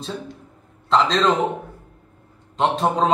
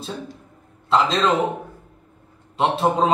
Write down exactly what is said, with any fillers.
তাদেরও তথ্য প্রমাণ